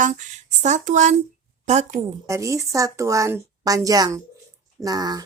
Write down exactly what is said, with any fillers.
satuan baku dari satuan panjang. Nah,